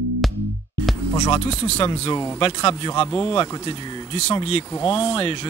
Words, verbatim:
Bonjour à tous, nous sommes au Baltrap du Rabot, à côté du, du sanglier courant, et je